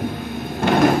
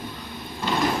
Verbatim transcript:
(no speech)